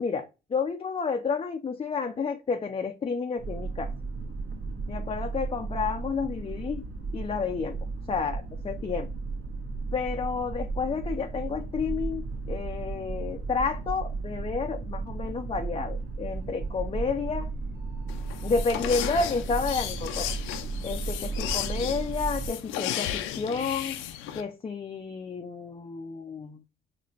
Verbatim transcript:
Mira, yo vi Juego de Tronos inclusive antes de, de tener streaming aquí en mi casa. Me acuerdo que comprábamos los D V D y la veíamos, o sea, hace tiempo. Pero después de que ya tengo streaming, eh, trato de ver más o menos variado, entre comedia, dependiendo de mi estado de ánimo, pues. Este, que si comedia, que si ciencia ficción, que si